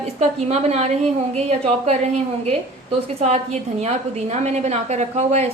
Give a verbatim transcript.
इसका कीमा बना रहे होंगे या चॉप कर रहे होंगे तो उसके साथ ये धनिया और पुदीना मैंने बनाकर रखा हुआ है।